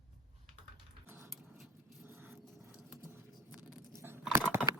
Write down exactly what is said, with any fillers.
(no speech)